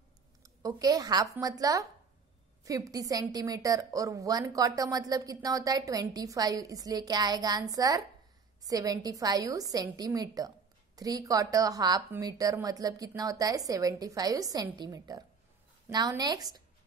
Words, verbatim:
Okay, half मतलब fifty centimetre और one quarter मतलब कितना होता है ट्वेंटी फाइव, इसलिए क्या आएगा answer seventy five centimetre. Three quarter half metre मतलब कितना होता है seventy five centimetre. Now next